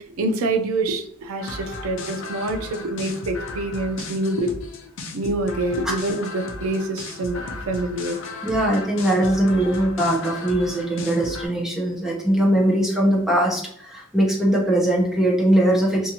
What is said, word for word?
Inside you sh- has shifted. The small shift makes the experience new, be- new again, even if the place is sim- familiar. Yeah, I think that is the beautiful part of revisiting the destinations. I think your memories from the past mix with the present, creating layers of experience